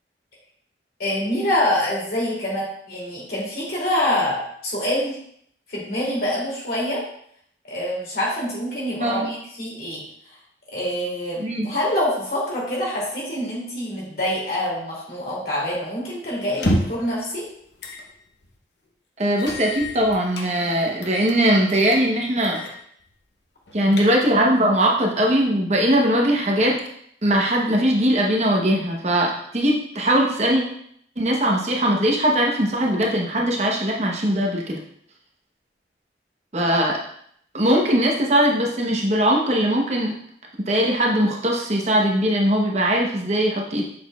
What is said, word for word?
آآ ميرا إزيِك؟ أنا يعني كان في كده سؤال في دماغي بقى له شوية، آآ مش عارفة أنتِ ممكن يبقى آه، رأيِك فيه إيه؟ آآ قولي لي. هل لو في فترة كده حسيتِ إن أنتِ متضايقة ومخنوقة وتعبانة، ممكن تلجئي لدكتور نفسي؟ آآ بُصّي أكيد طبعًا، آه، لإن متهيأ لي إن إحنا يعني دلوقتي العالم بقى مُعقّد أوي، وبقينا بنواجه حاجات ما حد ما فيش جيل قبلنا واجهها، فتيجي تحاولي تسألي الناس عن نصيحة ما تلاقيش حد عارف ينصحِك بجد، لإن ما حدش عاش اللي إحنا عايشينه ده قبل كده. فممكن ناس تساعدِك بس مش بالعمق اللي ممكن متهيأ لي حد مختص يساعدِك بيه، لإن هو بيبقى عارف إزاي يحط إيده